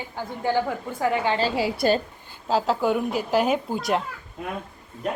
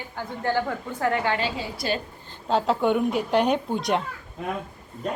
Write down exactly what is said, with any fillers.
अजून त्याला भरपूर साऱ्या गाड्या घ्यायच्या आहेत, तर आता करून घेत आहे पूजा.